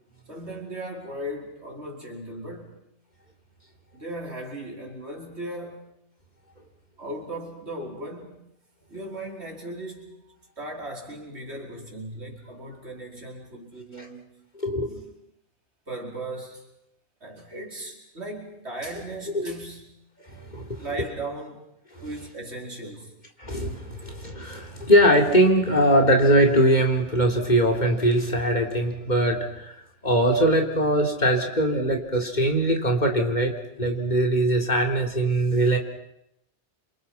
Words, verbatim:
Sometimes they are quite almost gentle, but they are heavy, and once they are out of the open, your mind naturally st- start asking bigger questions like about connection, fulfillment, purpose, and it's like tiredness strips life down to its essentials. Yeah, I think uh, that is why two a m philosophy often feels sad, I think, but also like uh, strategical, like uh, strangely comforting, right? Like there is a sadness in rela-